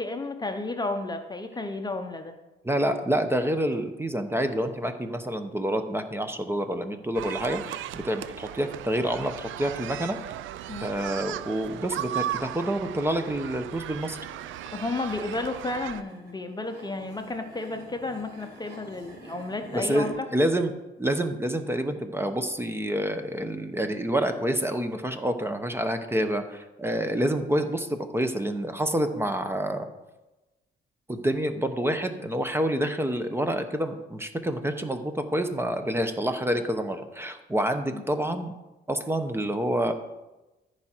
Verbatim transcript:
يا اما تغيير عمله، فايه تغيير عمله ده؟ لا لا لا، ده غير الفيزا. انت عادي لو انت معاكي مثلا دولارات، معاكي عشرة دولار ولا مية دولار ولا حاجه، بتحطيها في تغيير عمله، بتحطيها في المكنه مم. آه وبس بتاخدها وبتطلع لك الفلوس بالمصري. هما بيقبلوا فعلا، بيقبلوا يعني المكنه بتقبل كده، المكنه بتقبل العملات بس اي عمله؟ لازم لازم لازم تقريبا تبقى بصي آه، ال- يعني الورقه كويسه قوي، ما فيهاش قاطع، ما فيهاش عليها كتابه. آه، لازم كويس، بص تبقى كويسه. لان حصلت مع قدامي برضو واحد ان هو حاول يدخل الورقه كده، مش فاكر، ما كانتش مظبوطه كويس، ما قبلهاش، طلعها تاني كذا مره. وعندك طبعا اصلا اللي هو